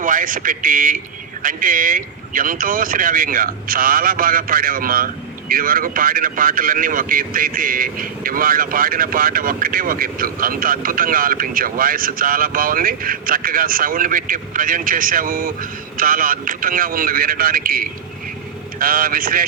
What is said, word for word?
Voice పెట్టి అంటే ఎంతో శ్రావ్యంగా చాలా బాగా పాడావమ్మా. ఇది వరకు పాడిన పాటలన్నీ ఒక ఎత్తు అయితే ఇవాళ పాడిన పాట ఒక్కటే ఒక ఎత్తు. అంత అద్భుతంగా ఆలపించావు. వాయిస్ చాలా బాగుంది. చక్కగా సౌండ్ పెట్టి ప్రజెంట్ చేసావు. చాలా అద్భుతంగా ఉంది వినడానికి. విశ్లేషణ